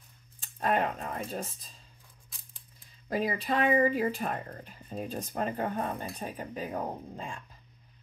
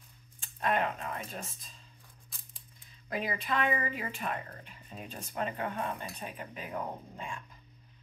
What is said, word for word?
I don't know, I just, when you're tired, you're tired, and you just want to go home and take a big old nap.